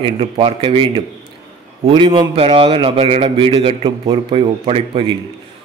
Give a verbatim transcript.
என்று பார்க்க வேண்டும். உரிமம் பெறாத நபர்களிடம் வீடு கட்டும் பொறுப்பை ஒப்படைப்பதில்